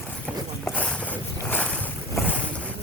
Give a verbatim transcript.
(no speech)